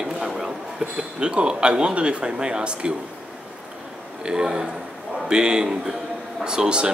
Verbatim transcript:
I will. Rico, I wonder if I may ask you, uh, being so sensitive